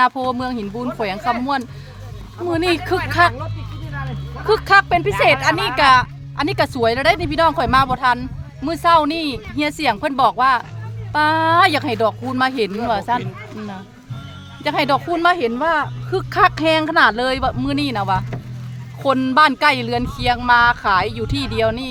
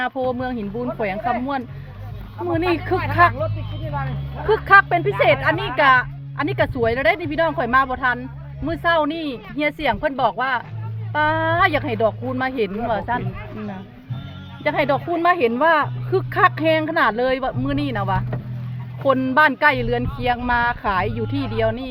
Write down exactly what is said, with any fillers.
โพเมืองหินบุญแขวงคำม่วนมือนี่คึกคักคึกคักเป็นพิเศษอันนี้กะอันนี้กะสวยแล้วได้นี่พี่น้องข่อยมาบ่ทันมื้อเช้านี่เฮียเสียงเพิ่นบอกว่าป้าอยากให้ดอกคูณมาเห็นว่าซั่นนะอยากให้ดอกคูณมาเห็นว่าคึกคักแฮงขนาดเลยว่ามื้อนี้นะวะคนบ้านใกล้เรือนเคียงมาขายอยู่ที่เดียวนี่